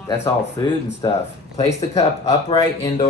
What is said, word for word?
That's all food and stuff. Place the cup upright indoors.